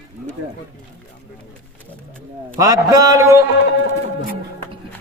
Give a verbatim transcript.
పద్నాలుగు